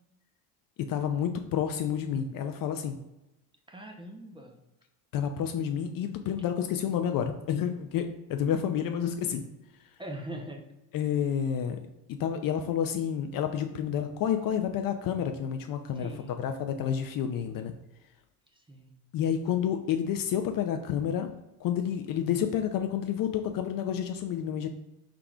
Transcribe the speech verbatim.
e tava muito próximo de mim. Ela fala assim, Caramba. tava próximo de mim e do primo dela que eu esqueci o nome agora. Porque é da minha família, mas eu esqueci. É, e, tava, e ela falou assim, ela pediu pro primo dela, corre, corre, vai pegar a câmera, que realmente uma câmera Sim, fotográfica daquelas de filme ainda, né? sim. E aí quando ele desceu pra pegar a câmera, quando ele, ele desceu pra pegar a câmera, quando ele voltou com a câmera, o negócio já tinha sumido, minha mãe já